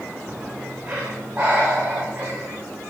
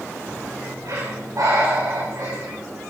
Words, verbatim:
(no speech)